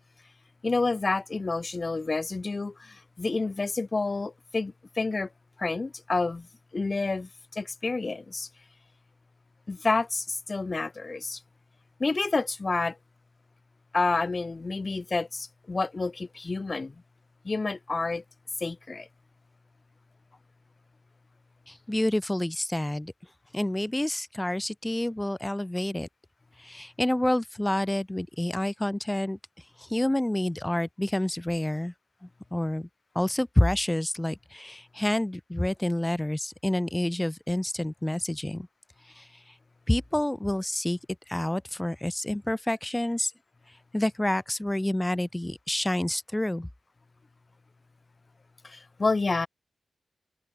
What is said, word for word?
You know, with that emotional residue, the invisible fig- fingerprint of lived experience, that still matters. Maybe that's what, uh, I mean, maybe that's what will keep human, human art sacred. Beautifully said. And maybe scarcity will elevate it. In a world flooded with A I content, human made art becomes rare or also precious, like handwritten letters in an age of instant messaging. People will seek it out for its imperfections, the cracks where humanity shines through. Well, yeah,